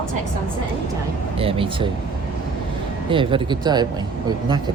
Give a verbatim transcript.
I'll take sunset any day. Yeah, me too. Yeah, we've had a good day, haven't we? We've knackered.